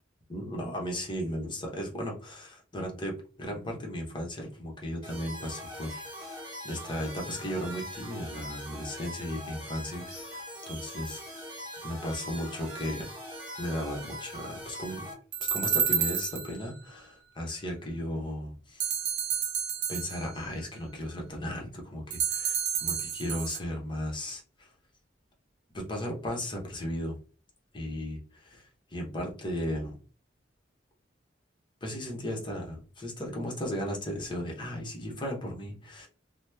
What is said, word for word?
No, a mí sí me gusta. Es bueno, durante gran parte de mi infancia, como que yo también pasé por esta etapa, es que yo era muy tímido en la adolescencia y infancia, entonces me pasó mucho que me daba mucha, pues como, pues como esta timidez, esta pena, hacía que yo pensara, ah, es que no quiero ser tan alto, como que, como que quiero ser más, pues pasar más desapercibido. Y, y en parte pues sí sentía esta, pues esta- como estas ganas, este deseo de, ay, si fuera por mí.